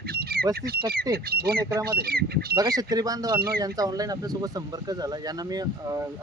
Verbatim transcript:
पस्तीस कट्टे दोन एकरामध्ये. बघा शेतकरी बांधवांनो, यांचा ऑनलाईन आपल्यासोबत संपर्क झाला. यांना मी